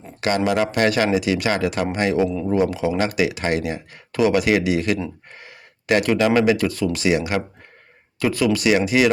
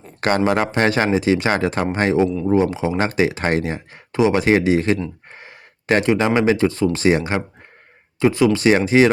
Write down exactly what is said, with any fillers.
การมารับแพชชั่นในทีมชาติจะทำให้องค์รวมของนักเตะไทยเนี่ยทั่วประเทศดีขึ้นแต่จุดนั้นมันเป็นจุดสุ่มเสี่ยงครับจุดสุ่มเสี่ยงที่